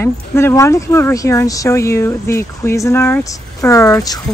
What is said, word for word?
Then I wanted to come over here and show you the Cuisinart for